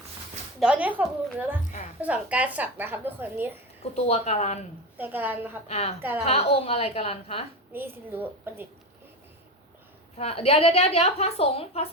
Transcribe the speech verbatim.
เดี๋ยวนี้ขอบคุณแล้วนะภาษาการสักนะครับทุกคนนี้กุตัวการันการันนะครับพระองค์อะไรการันคะนี่สิรู้ประดิษฐ์เดี๋ยวเดี๋ยวเดี๋ยวพระสงฆ์พระ